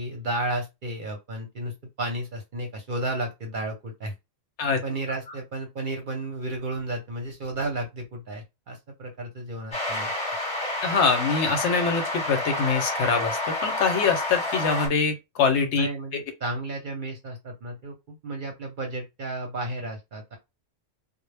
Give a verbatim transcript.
ती डाळ असते अ, पण ते नुसतं पाणीच असते नाही का, शोधावं लागते डाळ कुठे आहे. पनीर अच्छा. असते पण पनीर पण विरघळून जाते म्हणजे शोधावं लागते कुठे आहे. अशा प्रकारचं जेवण असतं मेसचं. हां, मी असं नाही म्हणत की प्रत्येक मेस खराब असते. पण काही असतात की ज्यामध्ये क्वालिटी नाही म्हणजे चांगल्या ज्या मेस असतात ना, ते खूप म्हणजे आपल्या बजेटच्या बाहेर असतात.